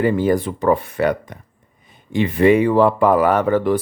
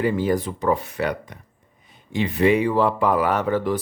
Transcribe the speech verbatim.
Jeremias o profeta. E veio a palavra do